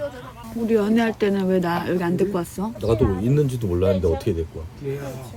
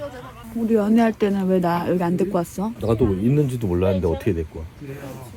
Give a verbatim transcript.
우리 연애할 때는 왜 나 여기 안 데리고 왔어? 나도 있는지도 몰랐는데 어떻게 데리고 와?